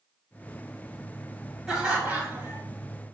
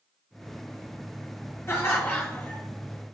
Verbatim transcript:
(no speech)